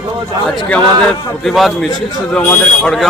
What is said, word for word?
আজকে আমাদের প্রতিবাদ মিছিল শুধু আমাদের খড়গ্রাম